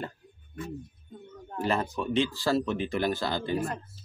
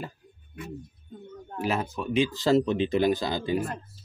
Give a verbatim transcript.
Lahat po. Dito, saan po? Dito lang sa atin.